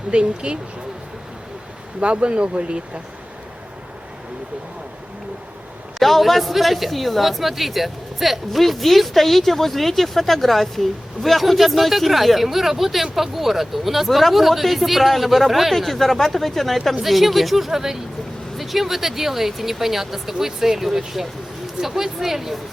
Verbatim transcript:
деньки бабиного літа. Я у вас спросила. Вот смотрите, це... Вы здесь стоите возле этих фотографий. Вы хоть одной семье. Мы работаем по городу. У нас вы по работаете городу правильно, люди, вы работаете, правильно? Зарабатываете на этом деньги. Зачем вы чушь говорите? Зачем вы это делаете непонятно? С какой целью вообще? С какой целью?